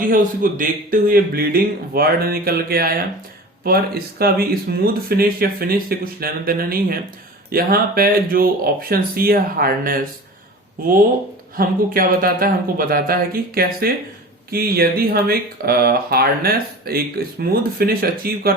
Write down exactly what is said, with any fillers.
है उसी को देखते हुए ब्लीडिंग वर्ड निकल के आया, पर इसका भी स्मूथ फिनिश या फिनिश से कुछ लेना देना नहीं है। यहाँ पे जो ऑप्शन सी है हार्डनेस, वो हमको क्या बताता है, हमको बताता है कि कैसे कि यदि हम एक हार्डनेस एक स्मूथ फिनिश अचीव कर